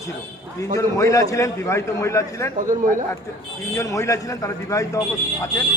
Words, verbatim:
তিনজন মহিলা ছিলেন, বিবাহিত মহিলা ছিলেন। কজন মহিলা? তিনজন মহিলা ছিলেন, তারা বিবাহিত আছেন।